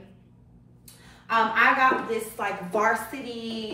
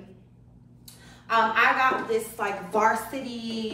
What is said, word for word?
Um, I got this like varsity